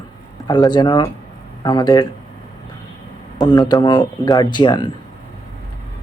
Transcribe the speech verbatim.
আল্লাহ যেন আমাদের অন্যতম গার্জিয়ান।